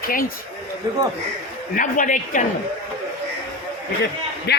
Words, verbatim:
एक्क्याऐंशी नव्वद एक्क्याण्णव